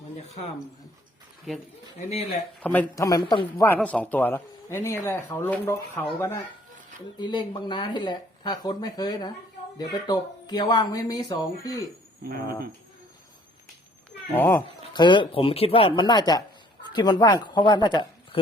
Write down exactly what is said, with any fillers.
มันจะข้ามเก็ดไอ้นี่แหละทำไมทำไมมันต้องวาดทั้งสองตัวนะไอ้นี่แหละเขาลงดอกเขากันนะอีเล่งบางนาที่แหละถ้าคนไม่เคยนะเดี๋ยวไปตกเกียร์ว่างไม่มีสองที่อ๋อคือผมคิดว่ามันน่าจะที่มันว่างเพราะว่าน่าจะ